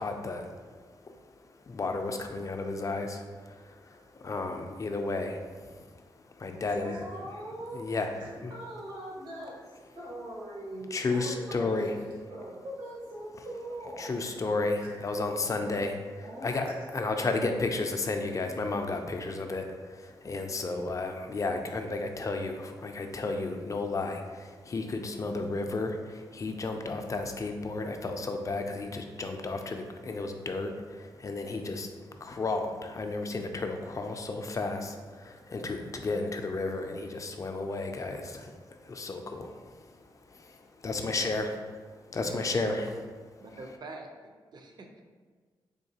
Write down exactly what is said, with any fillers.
thought that water was coming out of his eyes. Um, either way, my dad, yeah. True story. True story. That was on Sunday. I got, and I'll try to get pictures to send you guys. My mom got pictures of it, and so uh, yeah, like I tell you, like I tell you, no lie, he could smell the river. He jumped off that skateboard. I felt so bad because he just jumped off to the, and it was dirt, and then he just crawled. I've never seen a turtle crawl so fast into to get into the river, and he just swam away, guys. It was so cool. That's my share. That's my share.